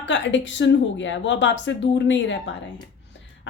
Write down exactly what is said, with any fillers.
आपका एडिक्शन हो गया है, वो अब आपसे दूर नहीं रह पा रहे हैं।